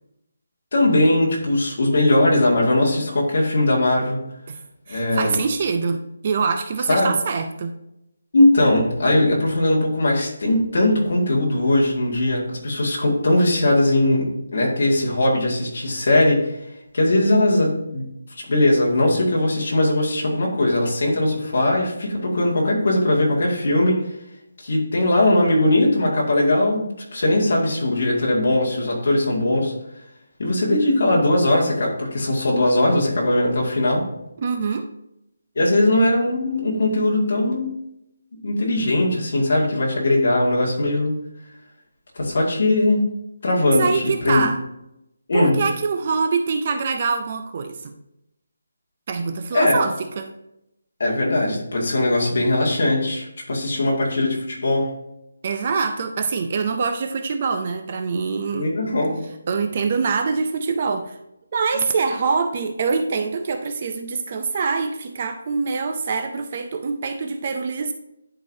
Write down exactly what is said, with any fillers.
Também, tipo, os, os melhores da Marvel. Eu não assisto qualquer filme da Marvel. Faz É, sentido. Eu acho que você está sabe? certo. Então, aí aprofundando um pouco mais, tem tanto conteúdo hoje em dia, as pessoas ficam tão viciadas em, né, ter esse hobby de assistir série, que às vezes elas, tipo, beleza, não sei o que eu vou assistir, mas eu vou assistir alguma coisa. Ela senta no sofá e fica procurando qualquer coisa para ver, qualquer filme, que tem lá um nome bonito, uma capa legal, tipo, você nem sabe se o diretor é bom, se os atores são bons, e você dedica lá duas horas, você acaba- porque são só duas horas, você acaba vendo até o final, Uhum. e às vezes não era um, um conteúdo tão inteligente, assim, sabe? Que vai te agregar, um negócio meio que tá só te Mas travando, aí te que prendendo. tá. Por que é Hum, que um hobby tem que agregar alguma coisa? Pergunta é, filosófica. é verdade. Pode ser um negócio bem relaxante, tipo assistir uma partida de futebol. Exato. Assim, eu não gosto de futebol, né? Pra mim, Legal. eu não entendo nada de futebol. Mas se é hobby, eu entendo que eu preciso descansar e ficar com o meu cérebro feito um peito de peru liso